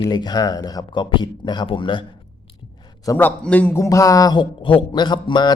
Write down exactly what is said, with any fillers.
เลขห้านะครับก็ผิดนะครับผมนะสำหรับหนึ่งกุมภาพันธ์หกสิบหกนะครับมา